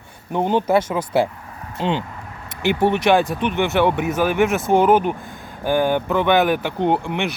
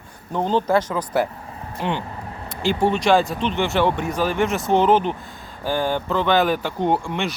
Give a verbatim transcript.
але воно теж росте. І виходить, тут ви вже обрізали, ви вже свого роду провели таку межу.